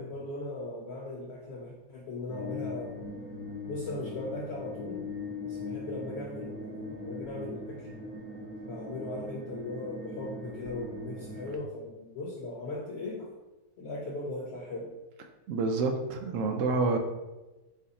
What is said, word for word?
برضه انا بعد الاكل بحب ان انا اعملها. بص انا مش بعمل اكل على طول، بس بحب لما اجي اعمل لما اجي اعمل الاكل بعمله، عارف انت اللي هو بحب كده ونفسي حلوه. فبص لو عملت ايه الاكل برضه هيطلع حلو. بالظبط الموضوع